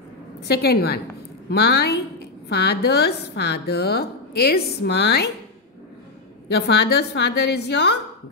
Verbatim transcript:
Second one. My father's father is my... Your father's father is your